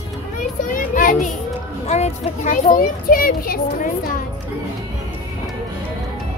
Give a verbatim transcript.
And, and it's for cattle. Two pistons, Dad.